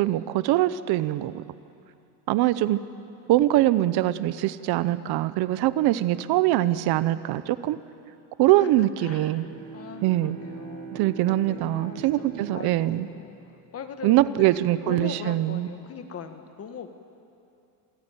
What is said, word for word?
뭐 거절할 수도 있는 거고요. 아마 좀 보험 관련 문제가 좀 있으시지 않을까. 그리고 사고 내신 게 처음이 아니지 않을까. 조금 고런 느낌이 아 예 그러네요. 들긴 합니다. 친구분께서 예. 말 운 그대로 나쁘게 좀 굉장히 위험할 거 걸리신 아니에요. 그니까요. 너무